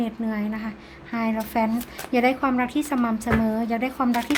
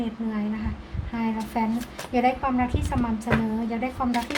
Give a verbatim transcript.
เหนื่อยนะคะไฮโรแฟนต์อยากได้ความรักที่สม่ำเสมออยากได้ความรักที่